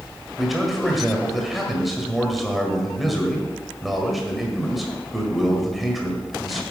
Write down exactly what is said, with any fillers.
We judge, for example, that happiness is more desirable than misery, knowledge than ignorance, goodwill than hatred,